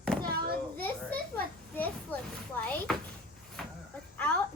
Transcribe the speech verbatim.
So this is what this looks like without